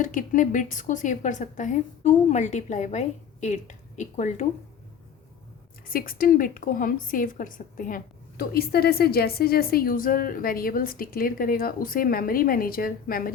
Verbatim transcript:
कितने बिट्स को सेव कर सकता है, to multiply by eight equal to sixteen bit को हम सेव कर सकते हैं। तो इस तरह से जैसे जैसे यूज़र वेरिएबल्स डिक्लेयर करेगा उसे मेमोरी मैनेजर मेमोरी